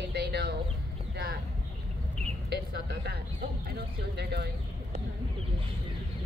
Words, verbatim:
they know that it's not that bad. Oh, I don't see where they're going.